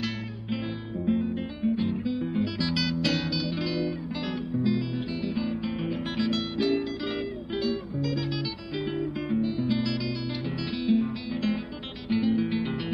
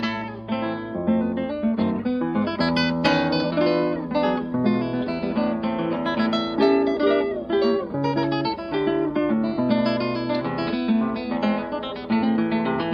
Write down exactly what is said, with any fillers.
(no speech)